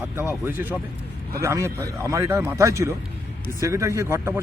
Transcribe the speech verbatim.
হাত দেওয়া হয়েছে সবে। তবে আমি আমার এটা মাথায় ছিল যে সেক্রেটারি যে ঘরটা